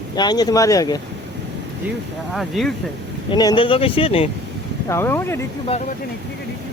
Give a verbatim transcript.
અહીંયાથી મારે કે જીવ છે, હા જીવ છે એની અંદર તો કઈ છે ને. હવે હું છે ડીકી બાર બાર નીકળી કે ડીકી